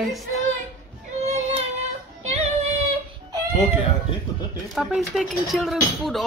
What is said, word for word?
Okay, I take it, take it. Papa is taking children's food.